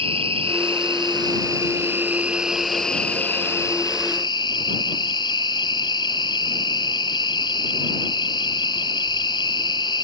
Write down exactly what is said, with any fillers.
(no speech)